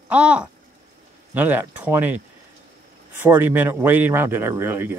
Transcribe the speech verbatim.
Ah! None of that twenty, forty minute waiting around. Did I really get